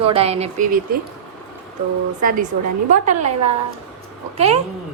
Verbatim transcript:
Soda એને PV હતી તો સાદી સોડાની બોટલ લાવ્યા. ઓકે.